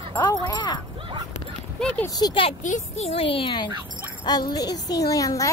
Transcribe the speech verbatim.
Oh, wow. Look at, she got Disneyland. A Disneyland